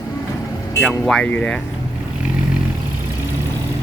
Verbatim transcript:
ยังไวอยู่เลย